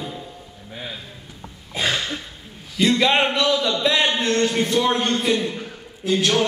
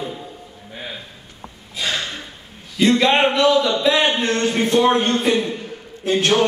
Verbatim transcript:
Amen. You got to know the bad news before you can enjoy